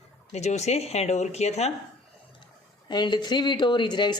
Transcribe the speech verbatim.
ने जो उसे हैंड ओवर किया था। And three beat over Israel